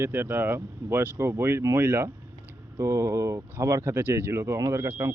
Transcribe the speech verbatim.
এটা বয়স্ক মহিলা তো খাবার খেতে চেয়েছিল, তো আমাদের কাছে